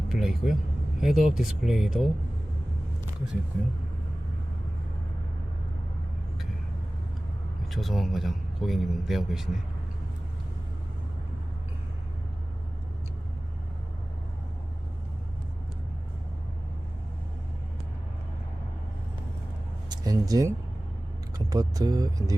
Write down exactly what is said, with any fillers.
디스플레이고요. 헤드업 디스플레이도 끌 수 있고요. 이렇게 조성환 과장 고객님 응대하고 계시네. 엔진, 컴포트, 인디